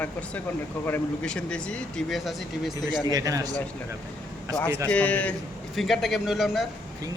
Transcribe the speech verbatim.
করছে করে আমি লোকেশন দিয়েছি টিভিএস আছে টিভিএস থেকে এখানে আসলাম। তো আজকে ফিঙ্গারটা কেমন হলো আপনার?